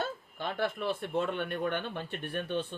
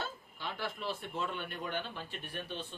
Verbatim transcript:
Contrast లో వస్తాయి బోర్డర్లు అన్ని కూడా మంచి డిజైన్ తో వస్తుంది.